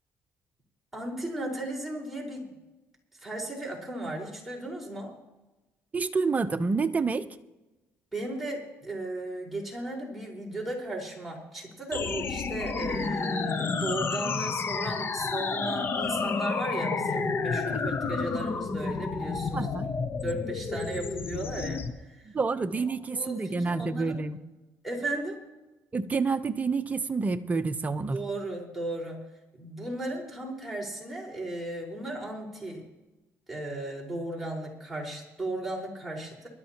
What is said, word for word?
Antinatalizm diye bir felsefi akım var. Hiç duydunuz mu? Hiç duymadım. Ne demek? Benim de e, geçenlerde bir videoda karşıma çıktı da bu işte e, doğurganlığı savunan, savunan insanlar var ya bizim meşhur politikacılarımız da öyle biliyorsunuz. Aha, Dört beş tane yapın diyorlar ya. doğru. Dini Bu kesim de fikri genelde böyle. onların efendim. Genelde dini kesim de hep böyle savunur. Doğru, doğru. Bunların tam tersine e, bunlar anti e, doğurganlık karşı doğurganlık karşıtı.